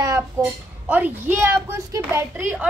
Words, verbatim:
आपको। और ये आपको इसकी बैटरी और